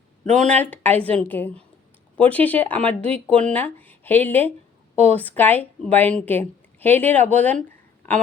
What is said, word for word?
Ronald আইজনকে, পরিশেষে আমার দুই কন্যা হেইলে ও স্কাই বার্নকে। হেইলের অবদান